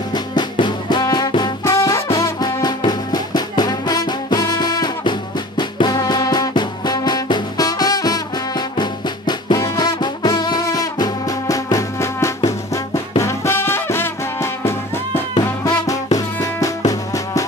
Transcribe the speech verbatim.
(no speech)